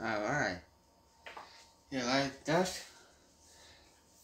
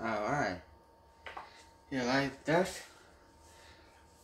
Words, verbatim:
Alright. You like that?